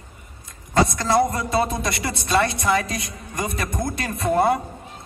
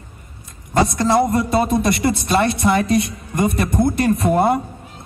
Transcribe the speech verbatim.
Was genau wird dort unterstützt? Gleichzeitig wirft der Putin vor,